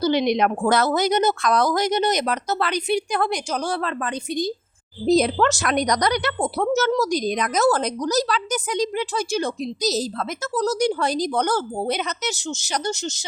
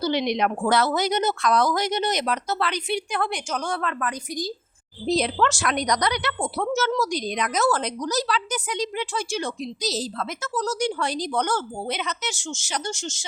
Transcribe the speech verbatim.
তুলে নিলাম, ঘোরাও হয়ে গেল, খাওয়াও হয়ে গেল, এবার তো বাড়ি ফিরতে হবে, চলো এবার বাড়ি ফিরি। বিয়ের পর সানি দাদার এটা প্রথম জন্মদিন, এর আগেও অনেকগুলোই বার্থডে সেলিব্রেট হয়েছিল, কিন্তু এইভাবে তো কোনোদিন হয়নি বলো, বউয়ের হাতের সুস্বাদু সুস্বাদু